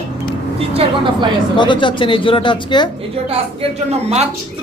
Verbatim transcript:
তিন চার ঘন্টা ফ্লাই আছে। কত চাচ্ছেন এই জোড়াটা আজকে? এই জোড়াটা আজকের জন্য মাত্র